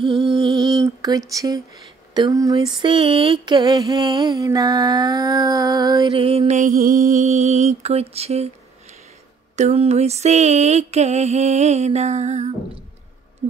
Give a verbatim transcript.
कुछ तुमसे कहना और नहीं कुछ तुमसे कहना।